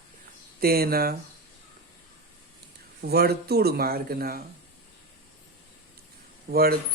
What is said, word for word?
તેના વર્તુળ માર્ગના વર્તુળ